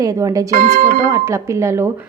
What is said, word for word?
లేదు అంటే gents photo అట్లా పిల్లలు